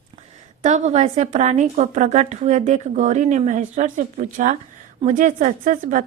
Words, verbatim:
तब वैसे प्राणी को प्रकट हुए देख गौरी ने महेश्वर से पूछा, मुझे सच सच बता